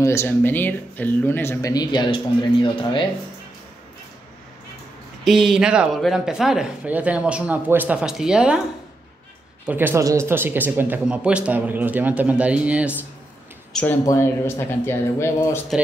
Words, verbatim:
Lunes en venir, el lunes en venir ya les pondré nido otra vez. Y nada, volver a empezar. Pues ya tenemos una apuesta fastidiada. Porque esto, esto sí que se cuenta como apuesta. Porque los diamantes mandarines suelen poner esta cantidad de huevos.